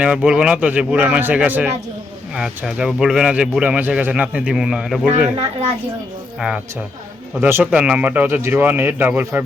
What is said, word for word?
এবার বলবো না তো যে বুড়া মানুষের কাছে, আচ্ছা যাবো বলবে না যে বুড়া মানুষের কাছে নাতনি দিব না, এটা বলবে? আচ্ছা, তো দর্শক তার নাম্বারটা হচ্ছে zero one eight double five